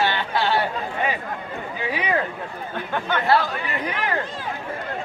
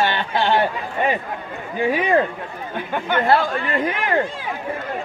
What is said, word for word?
Hey, you're here. You're, you're here.